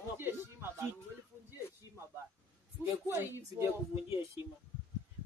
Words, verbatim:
Heshima bana, umenifunjia heshima bana. Sije kuvunjia heshima.